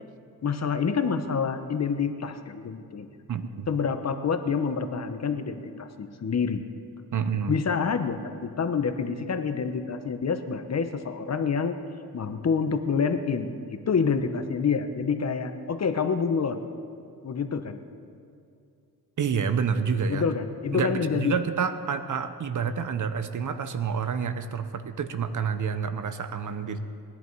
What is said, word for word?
masalah ini kan masalah identitas kan sebetulnya. Hmm. Seberapa kuat dia mempertahankan identitasnya sendiri. Hmm. Bisa aja kita mendefinisikan identitasnya dia sebagai seseorang yang mampu untuk blend in. Itu identitasnya dia. Jadi kayak, oke okay, kamu bunglon, begitu kan? Iya benar juga ya. Betul kan? Itu nggak kan bisa juga kita uh, uh, ibaratnya underestimate semua orang yang extrovert itu cuma karena dia nggak merasa aman di